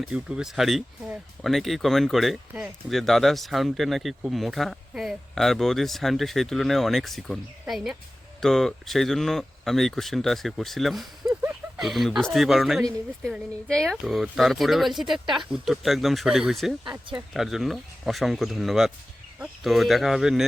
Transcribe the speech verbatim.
ইউটিউবে ছাড়ি অনেকেই কমেন্ট করে যে দাদার সাউন্ডটা নাকি খুব মোটা আর বৌদির সাউন্ডে সেই তুলনায় অনেক চিকন, তাই না? তো সেই জন্য আমি এই কোশ্চেনটা আজকে করছিলাম, তো তুমি বুঝতেই পারো নাই, তো তারপরে উত্তরটা একদম সঠিক হয়েছে, তার জন্য অসংখ্য ধন্যবাদ। তো দেখা হবে।